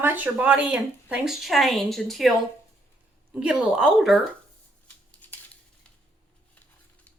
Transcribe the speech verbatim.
much your body and things change until you get a little older.